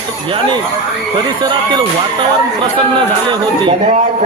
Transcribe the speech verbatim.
याने परिसरातील वातावरण प्रसन्न झाले होते.